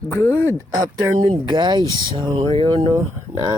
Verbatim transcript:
Good afternoon guys. So ngayon no, na